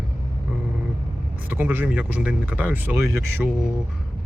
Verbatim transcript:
В такому режимі я кожен день не катаюсь, але якщо